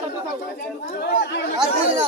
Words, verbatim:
আর